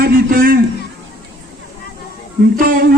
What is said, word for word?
Então